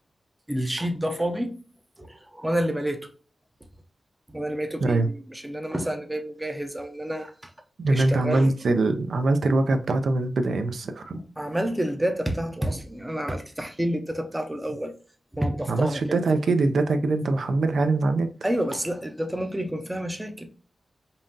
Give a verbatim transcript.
الشيت ده فاضي وانا اللي مليته، وانا اللي مليته ايوه، بايدي، مش ان انا مثلا جايبه جاهز او ان انا ان انت اشتغلت. عملت ال... عملت الواجهة بتاعته من البداية من الصفر. عملت الداتا بتاعته اصلا، يعني انا عملت تحليل للداتا بتاعته الاول ما ونضفتها عملتش كده. الداتا، اكيد الداتا اكيد انت محملها يعني من على النت. ايوه بس لا، الداتا ممكن يكون فيها مشاكل.